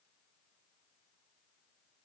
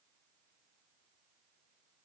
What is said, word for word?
(no speech)